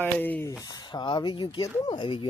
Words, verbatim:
આવી ગયું કીધું આવી ગયું.